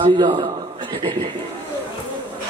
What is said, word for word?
Shri Ram.